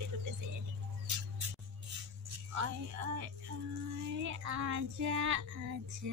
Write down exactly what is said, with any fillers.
Sini. Ay ay ay, aja aja.